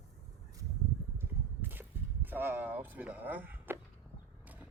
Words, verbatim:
자, 없습니다.